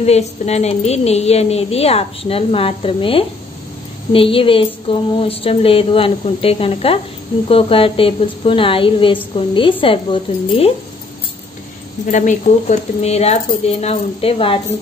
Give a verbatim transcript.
వేస్తున్నానండి. నెయ్యి అనేది ఆప్షనల్ మాత్రమే. నెయ్యి వేసుకోము ఇష్టం లేదు అనుకుంటే కనుక ఇంకొక టేబుల్ స్పూన్ ఆయిల్ వేసుకోండి, సరిపోతుంది. ఇక్కడ మీకు కొత్తిమీర పుదీనా ఉంటే వాటిని